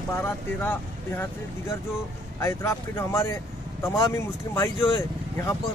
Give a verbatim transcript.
बारह तेरह यहाँ से दीगर जो एतराफ़ के जो हमारे तमाम ही मुस्लिम भाई जो है यहाँ पर